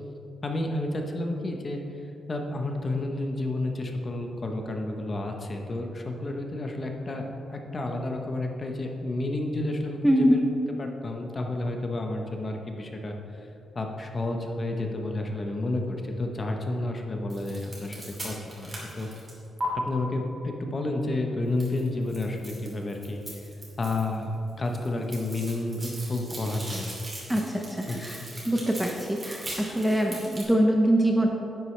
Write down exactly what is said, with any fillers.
আমি আমি চাচ্ছিলাম কি যে আ আমার দৈনন্দিন জীবনে যে সকল কর্মকান্ডগুলো আছে তো সবগুলোর ভিতরে আসলে একটা, একটা আলাদা রকমের একটা এই যে মিনিং যদি আসলে আমি হুম, খুঁজে হুম। বের করতে পারতাম তাহলে হয়তোবা আমার জন্য আরকি বিষয়টা আপ সহজ হয়ে যেত বলে আসলে আমি মনে করছি। তো যার জন্য আসলে বলা যায় আপনার সাথে কথা বলা আরকি। তো আপনি আমাকে একটু বলেন যে দৈনন্দিন জীবনে আসলে কিভাবে আরকি আ কাজগুলো আরকি মিনিংফুল করা যায়? আচ্ছা, আচ্ছা। জি। বুঝতে পারছি। আসলে দৈনন্দিন জীবন